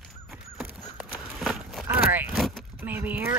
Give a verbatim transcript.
All right, maybe here.